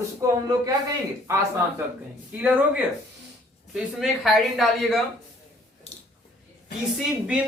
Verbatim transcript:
उसको हम लोग क्या कहेंगे, आशांतक कहेंगे। क्लियर हो गया। तो इसमें एक हेडिंग डालिएगा, किसी बिंदु